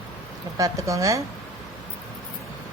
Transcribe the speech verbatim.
பார்த்துக்கோங்க.